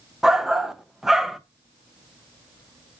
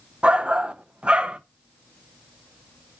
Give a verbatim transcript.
(no speech)